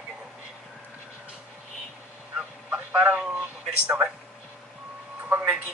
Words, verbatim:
Ganyan. Uh, bakit parang bilis naman? Kapag nag